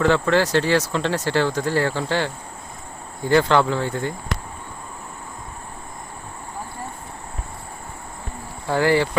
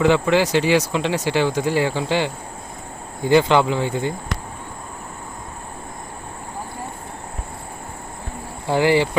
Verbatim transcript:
ఇప్పుడప్పుడే సెట్ చేసుకుంటేనే సెట్ అవుతుంది, లేకుంటే ఇదే ప్రాబ్లం అవుతుంది. అదే ఎప్పుడు